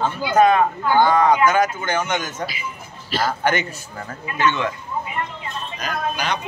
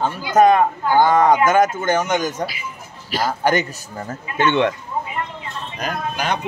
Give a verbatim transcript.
అంత ఆ అర్ధరాత్రి కూడా ఏమన్నా తెలుసా, హరే కృష్ణ తెలుగువారు.